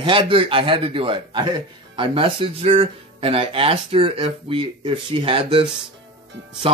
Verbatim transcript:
I had to, I had to do it. I, I messaged her and I asked her if we, if she had this song.